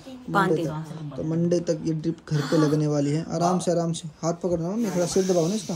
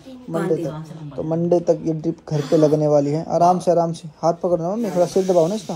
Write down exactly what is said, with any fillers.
Monday तक, तो Monday तक ये ड्रिप घर पे लगने वाली है। आराम से आराम से हाथ पकड़ना, मैं थोड़ा सिर दबाओ ना इसका।